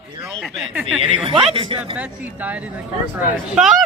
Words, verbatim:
Your old Betsy, anyway. What? Betsy died in a car crash.